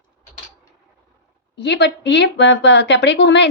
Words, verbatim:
ये पट, ये कपड़े को हमें